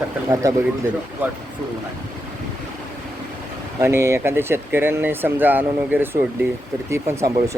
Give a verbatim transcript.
आता बघितले वाट सुरू नाही. आणि एखाद्या शेतकऱ्यांनी समजा आणून वगैरे सोडली तर ती पण सांभाळू शकतो.